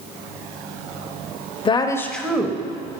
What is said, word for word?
That is true.